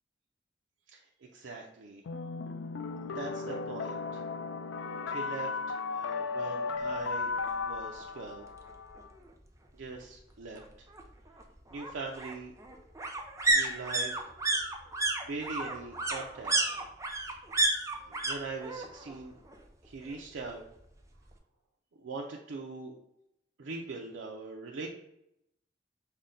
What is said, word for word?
Exactly. That's the point. He left uh, when I was twelve. Just left. New family, new life, barely any contact. When I was sixteen, he reached out, wanted to rebuild our relationship.